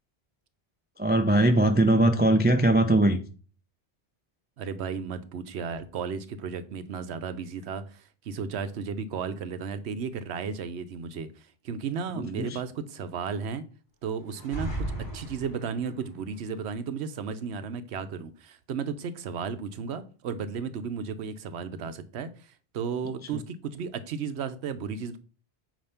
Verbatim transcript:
और भाई बहुत दिनों बाद कॉल किया, क्या बात हो गई? अरे भाई मत पूछ यार, कॉलेज के प्रोजेक्ट में इतना ज़्यादा बिजी था कि सोचा आज तुझे भी कॉल कर लेता हूँ यार। तेरी एक राय चाहिए थी मुझे, क्योंकि ना पूछ मेरे पूछ। पास कुछ सवाल हैं। तो उसमें ना कुछ अच्छी चीज़ें बतानी और कुछ बुरी चीज़ें बतानी, तो मुझे समझ नहीं आ रहा मैं क्या करूँ। तो मैं तुझसे एक सवाल पूछूंगा और बदले में तू भी मुझे कोई एक सवाल बता सकता है। तो तू अच्छा। उसकी कुछ भी अच्छी चीज़ बता सकता है या बुरी चीज़।